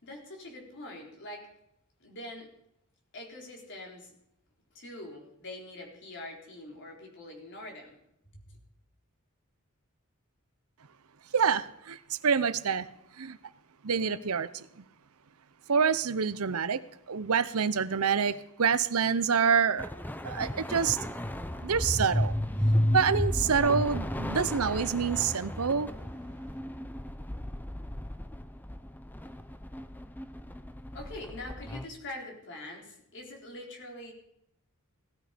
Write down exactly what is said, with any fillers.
That's such a good point. Like, then ecosystems too, they need a P R team or people ignore them. Yeah, it's pretty much that. They need a P R team. Forests is really dramatic. Wetlands are dramatic. Grasslands are uh, it just they're subtle. But I mean, subtle doesn't always mean simple. Okay, now could you describe the plants? Is it literally